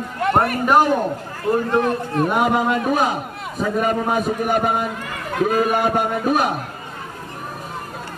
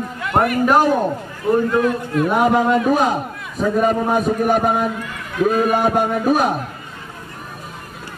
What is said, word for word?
Pandowo untuk lapangan dua, segera memasuki lapangan di lapangan dua.